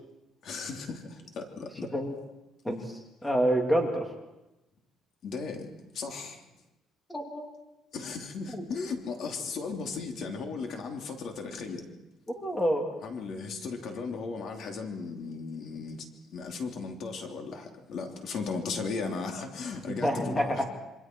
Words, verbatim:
لا لا لا. آه جنتر. ده صح. ما أصل السؤال بسيط يعني، هو اللي كان عامل فترة تاريخية، اه عامل هيستوريكال ران وهو معاه الحزام من من ألفين وتمنتاشر ولا حاجة. لا ألفين وتمنتاشر ايه، انا رجعت بالمره.